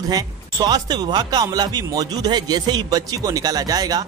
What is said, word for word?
है। स्वास्थ्य विभाग का अमला भी मौजूद है। जैसे ही बच्ची को निकाला जाएगा